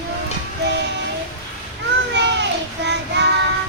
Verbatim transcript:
నువ్వే నువ్వే కదా